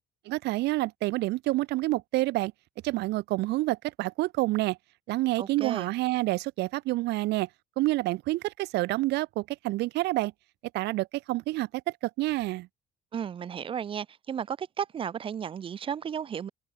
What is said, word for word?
Bạn có thể á, là tìm cái điểm chung ở trong cái mục tiêu đi bạn, để cho mọi người cùng hướng về kết quả cuối cùng nè. Lắng nghe ý kiến Ok, của họ ha, đề xuất giải pháp dung hòa nè, cũng như là bạn khuyến khích cái sự đóng góp của các thành viên khác đó bạn, để tạo ra được cái không khí hợp tác tích cực nha. ừm, mình hiểu rồi nha. Nhưng mà có cái cách nào có thể nhận diện sớm cái dấu hiệu